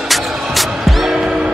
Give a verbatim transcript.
(no speech)